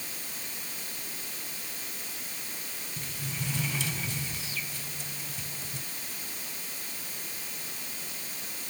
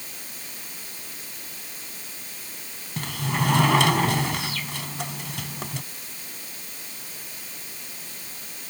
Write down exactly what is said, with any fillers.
(no speech)